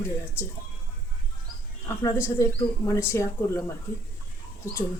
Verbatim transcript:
উঠে যাচ্ছে, আপনাদের সাথে একটু মানে শেয়ার করলাম আর কি। তো চলুন